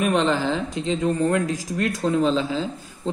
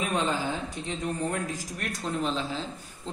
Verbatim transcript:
वाला है, ठीक है, जो मोमेंट डिस्ट्रीब्यूट होने वाला है